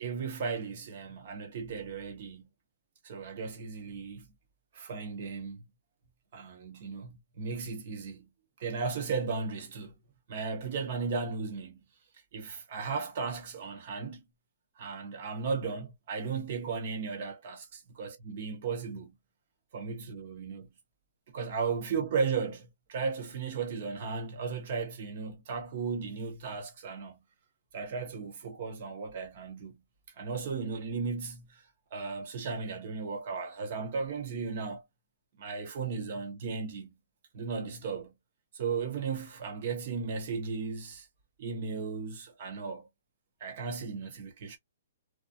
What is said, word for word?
every file is um, annotated already, so I just easily find them, and you know it makes it easy. Then I also set boundaries too. My project manager knows me. If I have tasks on hand and I'm not done, I don't take on any other tasks because it will be impossible for me to, you know, because I will feel pressured. Try to finish what is on hand. Also try to, you know, tackle the new tasks and all. So I try to focus on what I can do, and also, you know, limit um, social media during work hours. As I'm talking to you now, my phone is on D N D, do not disturb. So even if I'm getting messages, emails, and all, I can't see the notification.